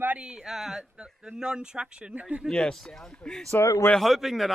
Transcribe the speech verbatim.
Muddy, uh, the, the non-traction. Yes. So we're hoping that